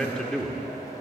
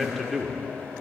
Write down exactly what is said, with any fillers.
To do it.